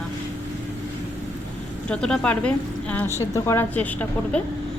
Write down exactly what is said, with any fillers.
যতটা পারবে সেদ্ধ করার চেষ্টা করবে।